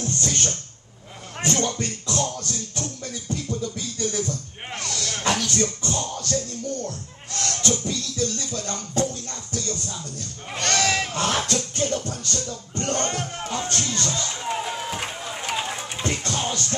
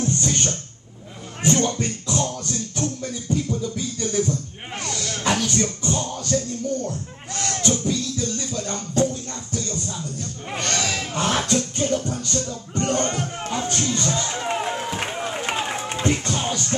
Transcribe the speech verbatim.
position. You have been causing too many people to be delivered. And if you cause any more to be delivered, I'm going after your family. I have to get up and say the blood of Jesus. Because